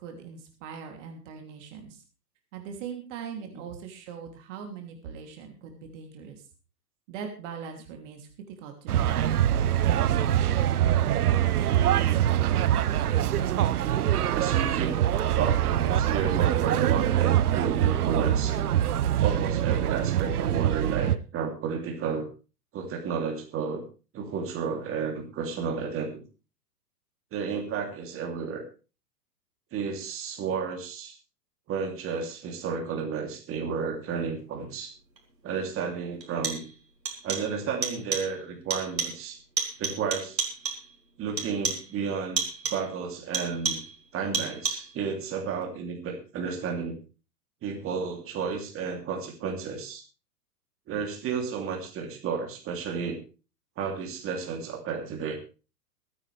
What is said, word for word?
could inspire entire nations. At the same time, it also showed how manipulation could be dangerous. That balance remains critical today. Almost every aspect of modern life, from political to technological to cultural and personal identity. Their impact is everywhere. These wars weren't just historical events, they were turning points. Understanding from and understanding their requirements requires looking beyond battles and timelines. It's about indep- understanding people, choice, and consequences. There's still so much to explore, especially how these lessons apply today.